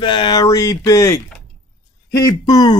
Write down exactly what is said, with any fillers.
very big. He booed.